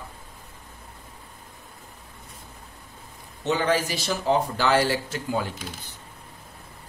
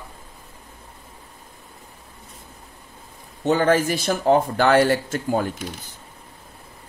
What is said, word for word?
Polarization of dielectric molecules.